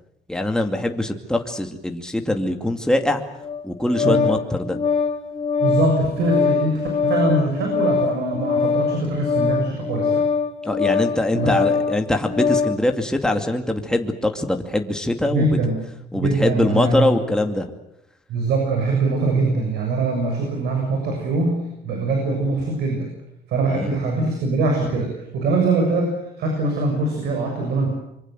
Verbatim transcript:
يعني انا ما بحبش الطقس الشتاء اللي يكون ساقع وكل شويه مطر ده. بالظبط كده، انت فعلا بتحبه. لا ما ما فضلتش تروح اسكندريه في الشتاء خالص يعني. اه يعني انت انت ع- يعني انت حبيت اسكندريه في الشتاء علشان انت بتحب الطقس ده، بتحب الشتاء وبت... جدا جدا وبتحب يعني المطره انا، والكلام ده. بالظبط انا بحب المطره جدا. يعني انا لما اشوف انها هتمطر في يوم ب- بجد بكون مبسوط جدا. فانا بحب امم. حبيت اسكندريه عشان كده. وكمان زي ما قلت لك، خدت مثلا كورس كده وقعدت قدام